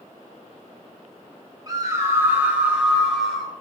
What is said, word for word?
(no speech)